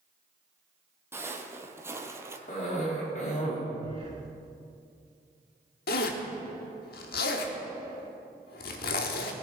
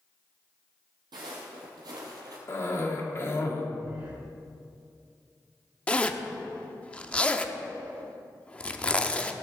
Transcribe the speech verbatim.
(no speech)